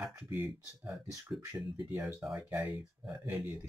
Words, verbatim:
attribute uh, description videos that I gave uh, earlier this